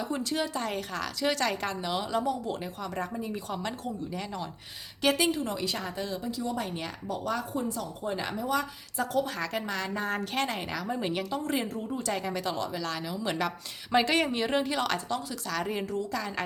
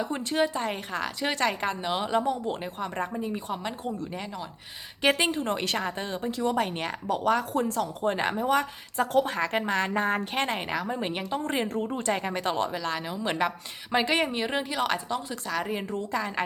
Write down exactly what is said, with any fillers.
แล้วคุณเชื่อใจค่ะเชื่อใจกันเนอะแล้วมองบวกในความรักมันยังมีความมั่นคงอยู่แน่นอน getting to know each other เปิ้ลคิดว่าใบเนี้ยบอกว่าคุณสองคนอะไม่ว่าจะคบหากันมานานแค่ไหนนะมันเหมือนยังต้องเรียนรู้ดูใจกันไปตลอดเวลาเนอะเหมือนแบบมันก็ยังมีเรื่องที่เราอาจจะต้องศึกษาเรียนรู้กัน